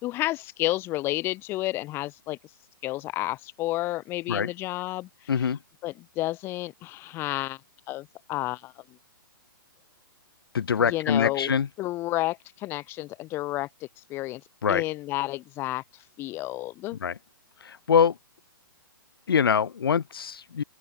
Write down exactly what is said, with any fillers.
who has skills related to it and has, like, skills asked for maybe in Right. the job, Mhm. but doesn't have, um The direct you know, connection? direct connections and direct experience Right. in that exact field. Right. Well, you know, once you